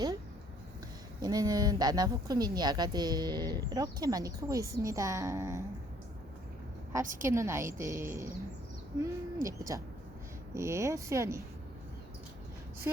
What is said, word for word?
얘네는 나나후크미니 아가들 이렇게 많이 크고 있습니다. 합식해 놓은 아이들. 음 예쁘죠? 예, 수연이